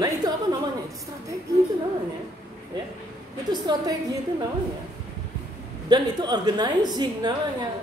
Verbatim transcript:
Nah itu apa namanya? Strategi itu namanya. Ya, itu strategi itu namanya. Dan itu organizing namanya.